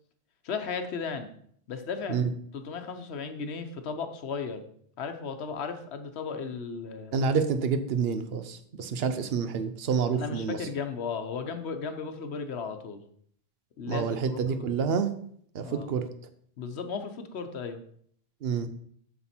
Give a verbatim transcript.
شويه حاجات كده يعني. بس دافع مم. تلتمية وخمسة وسبعين جنيه في طبق صغير. عارف هو طبق، عارف قد طبق ال... انا عرفت انت جبت منين خلاص، بس مش عارف اسم المحل، بس هو معروف انا في مش مول فاكر مصر. جنبه. اه هو جنبه، جنب بافلو برجر على طول. ما هو لازق في الحتة دي بافلو. كلها فود اه كورت. بالظبط، ما هو في الفود كورت، ايوه. امم